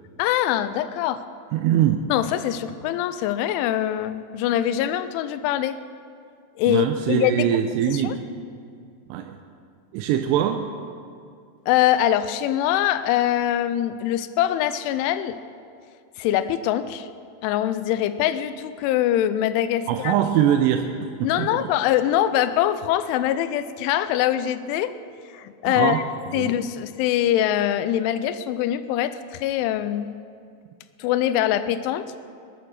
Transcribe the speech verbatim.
Ah! D'accord. Non, ça, c'est surprenant, c'est vrai, heu, j'en avais jamais entendu parler et Non, et il y a des c'est c'est compétitions? unique. Ouais et chez toi? Heu, alors chez moi, hem, le sport national, c'est la pétanque. Alors on se dirait pas du tout que En Madagascar France, tu veux dire? non, non, enfin, heu, non, bah, pas en France, à Madagascar, là où j'étais, heu, c'est le s c'est, heu, les Malgaches sont connus pour être très, hem, tournés vers la pétanque.